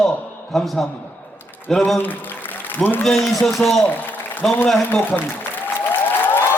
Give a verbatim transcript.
감사합니다. 여러분, 문재인이 있어서 너무나 행복합니다.